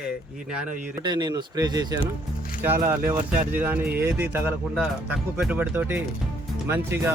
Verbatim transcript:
ఈ nano urea నేను spray చేశాను. చాలా లేబర్ ఛార్జ్ కానీ ఏది తగలకుండా తక్కువ పెట్టుబడితోటి మంచిగా